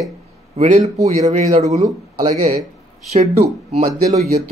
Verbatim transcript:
వెడల్పు ఇరవై ఐదు అడుగులు, అలాగే షెడ్డు మధ్యలో ఎత్తు